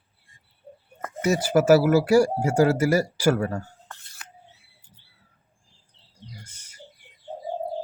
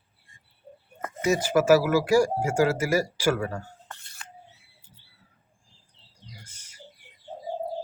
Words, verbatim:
তেজপাতাগুলোকে ভেতরে দিলে চলবে না।